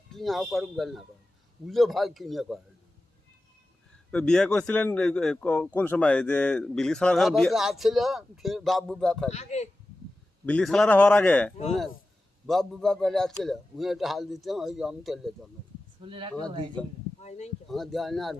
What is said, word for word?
কি নাও করুক বেল না করুক বুঝে ভাই কিনে করে তো বিয়ে করছিলেন কোন সময় যে বিলি সালার বিয়ে আছিল বাবু ব্যাপার বিলি সালার হওয়ার আগে বাবু ব্যাপারে আসছিল উনি একটা হাল দিতেন ওই আমি চলে যেতাম আমার দুইজন আমার দেয় না আর